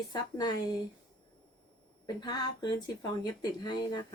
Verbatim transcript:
ซับในเป็นผ้าพื้นชิฟฟ่องเย็บติดให้นะคะ